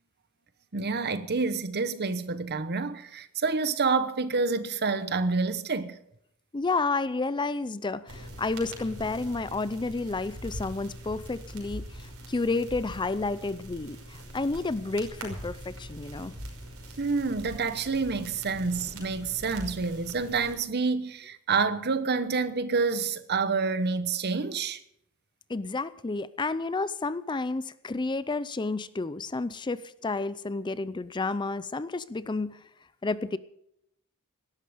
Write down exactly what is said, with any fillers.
Yeah, it is. It is placed for the camera. So you stopped because it felt unrealistic. Yeah, I realized uh, I was comparing my ordinary life to someone's perfectly curated, highlighted reel. I need a break from perfection, you know. Hmm, that actually makes sense. Makes sense, really. Sometimes we outgrow content because our needs change. Exactly. And you know, sometimes creators change too. Some shift styles, some get into drama, some just become repetitive.